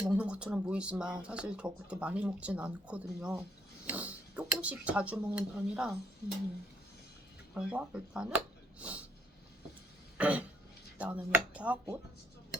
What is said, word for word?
먹는 것처럼 보이지만 사실 저 그렇게 많이 먹진 않거든요. 조금씩 자주 먹는 편이라. 음. 그래서 일단은 일단은 이렇게 하고